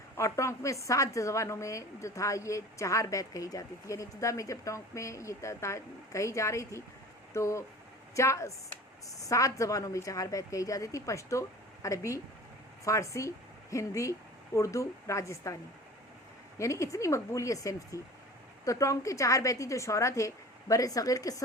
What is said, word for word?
और टोंक में सात जवानों में जो था ये चार बैत कही जाती थी, यानी इब्तिदा में जब टोंक में ये कही जा रही थी तो चार सात जबानों में चार बैत कही जाती थी, पश्तो, अरबी, फ़ारसी, हिंदी, उर्दू, राजस्थानी, यानी इतनी मकबूल ये सिन्फ थी। तो टोंक के चार बैती जो शौरा थे बरे सग़ीर के